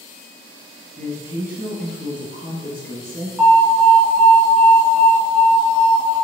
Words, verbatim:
Meditational and global conference process.